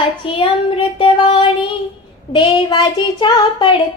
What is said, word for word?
अची अमृतवाणी देवाची पडते